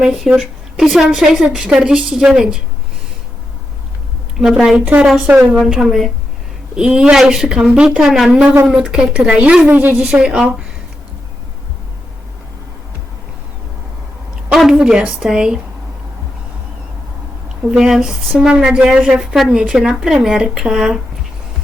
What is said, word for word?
już tysiąc sześćset czterdzieści dziewięć. Dobra, i teraz sobie włączamy. I ja już szukam bita na nową nutkę, która już wyjdzie dzisiaj o o dwudziestej. Więc mam nadzieję, że wpadniecie na premierkę.